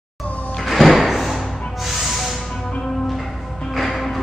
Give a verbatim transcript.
(no speech)